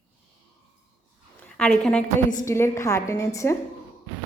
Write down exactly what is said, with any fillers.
আর এখানে একটা স্টিলের খাট এনেছে।